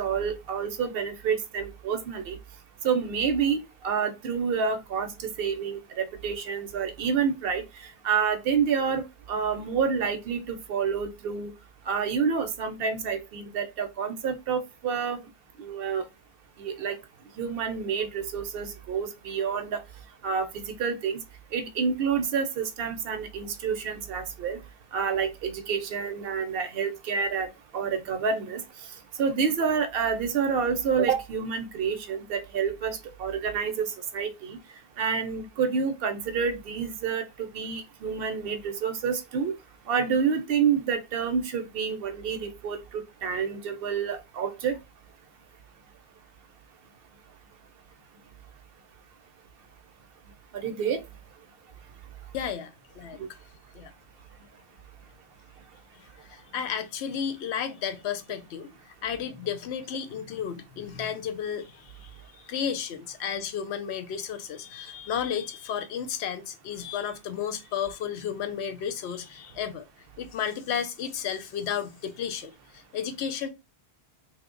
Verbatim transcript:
al- also benefits them personally. So maybe uh, through uh, cost saving, reputations, or even pride, uh, then they are uh, more likely to follow through. Uh, you know, sometimes I feel that the concept of uh, uh, y- like human made resources goes beyond uh, physical things. It includes the systems and institutions as well, uh, like education and uh, healthcare and or governance. So these are uh, these are also like human creations that help us to organize a society. And could you consider these uh, to be human made resources too, or do you think the term should be only referred to tangible object? Are you there? Yeah, yeah, like, yeah. I actually like that perspective, and it definitely include intangible creations as human made resources. Knowledge, for instance, is one of the most powerful human made resource ever. It multiplies itself without depletion. Education